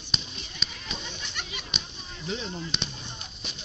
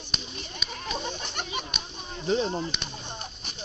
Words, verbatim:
Dove non